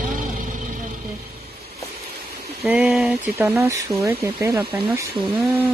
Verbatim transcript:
để chỉ tao nó sủi thì bé là phải nó sủi nó